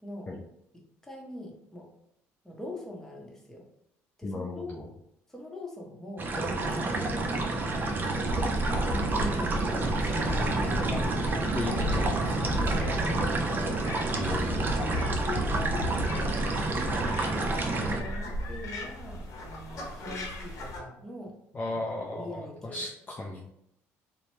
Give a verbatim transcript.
のはい。いっかいにもうローソンがあるんですよ。で、そなるのロほど。そのローソンもあのコンビニエンスストアじゃなくて、うん。あのスーパーみたいなところにあるんですよ。で、そこに売ってるのはあのコーヒーとかのああ、売り上げで、確かに。